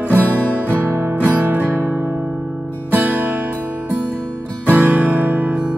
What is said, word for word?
(no speech)